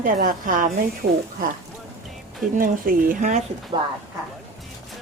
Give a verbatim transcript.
แต่ราคาไม่ถูกค่ะชิ้นหนึ่งสี่ห้าสิบบาทค่ะ